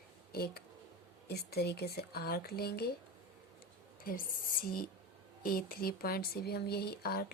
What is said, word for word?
एक इस तरीके से आर्क लेंगे, फिर सी ए थ्री पॉइंट से भी हम यही आर्क